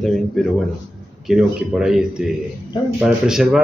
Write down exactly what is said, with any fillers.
Está bien, pero bueno, creo que por ahí, este, para preservar